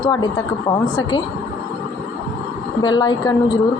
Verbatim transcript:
ਤੁਹਾਡੇ ਤੱਕ ਪਹੁੰਚ ਸਕੇ। ਬੈਲ ਆਈਕਨ ਨੂੰ ਜ਼ਰੂਰ